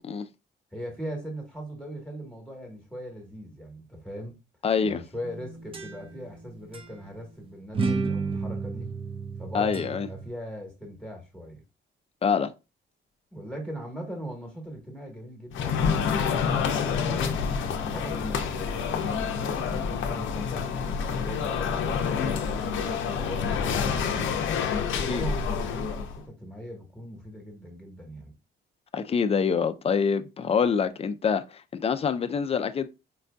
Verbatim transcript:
مم. هي فيها سنة حظ، وده بيخلي الموضوع يعني شوية لذيذ، يعني انت فاهم. ايوه، يعني شوية ريسك، بتبقى فيها احساس بالريسك، انا هرسك بالندم دي او بالحركة دي، فبرضه ايوه، ايوه، بيبقى فيها استمتاع شوية. فعلا. ولكن عامة هو النشاط الاجتماعي جميل جدا، وبيخلي الواحد يبقى مبسوط اكيد، والأنشطة الاجتماعية بتكون مفيدة جدا جدا يعني. اكيد، ايوه. طيب هقول لك، انت انت مثلا بتنزل اكيد